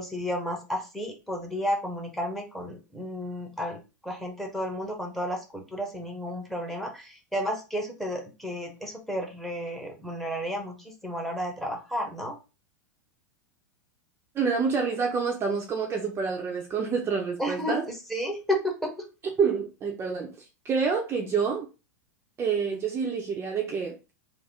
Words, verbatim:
idiomas. Así podría comunicarme con mmm, la gente de todo el mundo, con todas las culturas sin ningún problema. Y además que eso te, que eso te remuneraría muchísimo a la hora de trabajar, ¿no? Me da mucha risa cómo estamos como que súper al revés con nuestras respuestas. Sí. Ay, perdón. Creo que yo, eh, yo sí elegiría de que